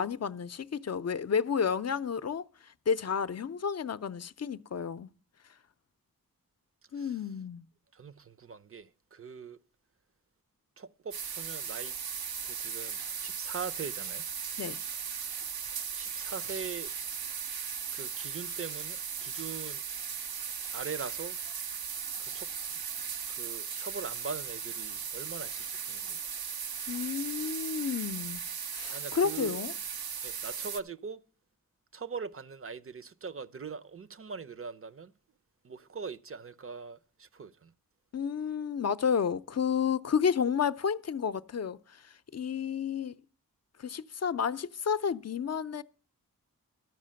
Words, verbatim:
많이 받는 시기죠. 외, 외부 영향으로 내 자아를 형성해 나가는 시기니까요. 음, 저는 궁금한 게 그 촉법 소년 나이 그 지금 십사 세잖아요. 네. 십사 세 그 기준 때문에 기준 아래라서 그 촉 그 처벌 안 받는 애들이 얼마나 있을지 궁금해요. 음, 만약 그러게요. 그 네, 낮춰가지고 처벌을 받는 아이들이 숫자가 늘어나 엄청 많이 늘어난다면 뭐 효과가 있지 않을까 싶어요, 저는. 음, 맞아요. 그, 그게 정말 포인트인 것 같아요. 이, 그 십사, 만 십사 세 미만의